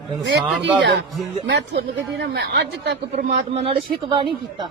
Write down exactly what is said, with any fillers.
ਇਨਸਾਨ ਦਾ ਮੈਂ ਤੁਹਾਨੂੰ ਕਹਿੰਦੀ ਨਾ, ਮੈਂ ਅੱਜ ਤੱਕ ਪ੍ਰਮਾਤਮਾ ਨਾਲ ਸ਼ਿਕਵਾ ਨਹੀਂ ਕੀਤਾ।